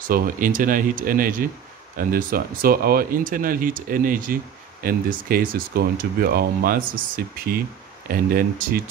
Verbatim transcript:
So internal heat energy and this one. So our internal heat energy in this case is going to be our mass C P and then T